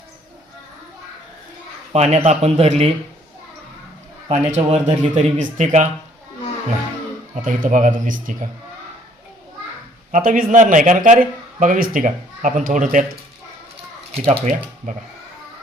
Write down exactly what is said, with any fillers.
पाण्यात आपण धरली, पाण्याच्या वर धरली तरी विजते का? नाही. आता इथं बघा तर विजते का? आता विजणार नाही. कारण का रे? बघा विजते का? आपण थोडं त्यात ती टाकूया बघा.